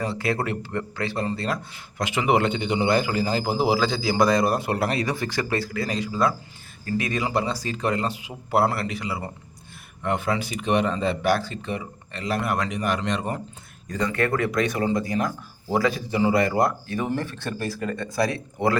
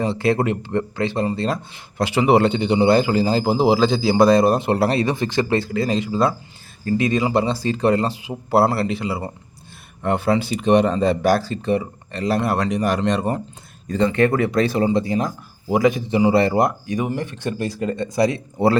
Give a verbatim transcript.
கேட்கக்கூடிய ப்ரைஸ் பார்த்தீங்கன்னா ஃபஸ்ட் வந்து ஒரு லட்சத்தி தொண்ணூறாயிரம் சொல்லியிருந்தாங்க. இப்போ வந்து ஒரு லட்சத்தி எண்பதாயிரம் ரூபா தான் சொல்கிறாங்க. இதுவும் ஃபிக்ஸட் ப்ரைஸ் கிடையாது, நெகோஷியபிள் தான். இன்டீரியர்லாம் பாருங்கள், சீட் கவர் எல்லாம் சூப்பரான கண்டிஷனில் இருக்கும். ஃப்ரண்ட் சீட் கவர், அந்த பேக் சீட் கவர் எல்லாமே வண்டி வந்து அருமையாக இருக்கும். இதுக்கு கேட்கக்கூடிய ப்ரைஸ் எவ்வளோன்னு பார்த்தீங்கன்னா ஒரு லட்சத்தி தொண்ணூறாயிரம் ரூபா. இதுவுமே ஃபிக்ஸட் ப்ரைஸ் கிடையாது, சாரி ஒரு